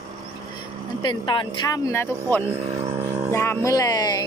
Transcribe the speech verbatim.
มันเป็นตอนค่ำนะทุกคนยามมื้อแลง